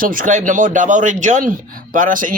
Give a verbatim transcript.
subscribe na mo Davao Region para sa inyo